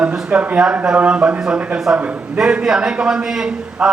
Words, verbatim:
ದುಷ್ಕರ್ಮಿ ಯಾರಿದ್ದಾರೋ ಅವರನ್ನು ಬಂಧಿಸುವಂತ ಕೆಲಸ ಆಗಬೇಕು. ಇದೇ ರೀತಿ ಅನೇಕ ಮಂದಿ